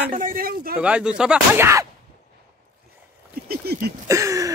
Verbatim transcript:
तो गाइस दूसरा पे